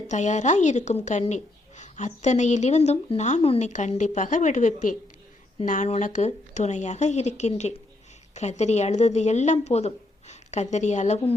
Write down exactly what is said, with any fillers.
தயாராயிருக்கும் கண்ணி. அத்தனையிலிருந்தும் நான் உன்னை கண்டிப்பாக விடுவிப்பேன். நான் உனக்கு துணையாக இருக்கின்றேன். கதறி அழுதது எல்லாம் போதும். கதறி அளவும்